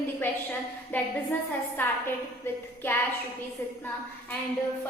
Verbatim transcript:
the question that business has started with cash rupees itna and uh,